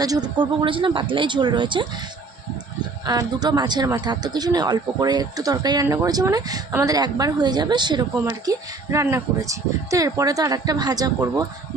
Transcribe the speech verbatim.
ঝোল করবো বলেছিলাম, পাতলাই ঝোল রয়েছে আর দুটো মাছের মাথা। তো কিছু নেই, অল্প করে একটু তরকারি রান্না করেছি, মানে আমাদের একবার হয়ে যাবে সেরকম আর কি রান্না করেছি। তো এরপরে তো আর একটা ভাজা করবো।